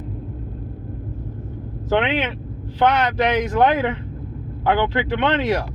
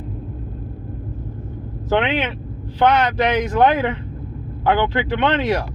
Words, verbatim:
So then, five days later, I go pick the money up.